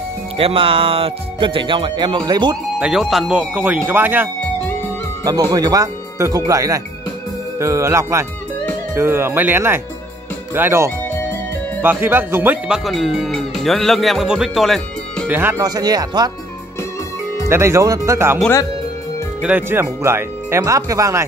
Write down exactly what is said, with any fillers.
Em uh, cân chỉnh xong rồi em lấy bút đánh dấu toàn bộ câu hình cho bác nhá. Toàn bộ câu hình cho bác, từ cục đẩy này, từ lọc này, từ máy lén này, từ idle. Và khi bác dùng mic thì bác còn nhớ nâng em cái vôn mic to lên để hát nó sẽ nhẹ thoát. Để đánh dấu tất cả mút hết. Cái đây chính là một cục đẩy. Em áp cái vang này